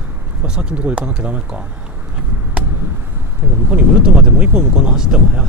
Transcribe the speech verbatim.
さっきのところ行かなきゃダメか。でも向こうにぐるっと回ってもう一本向こうの走った方が早い。